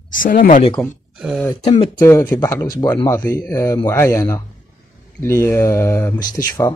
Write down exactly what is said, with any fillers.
السلام عليكم. أه تمت في بحر الأسبوع الماضي أه معاينة لمستشفى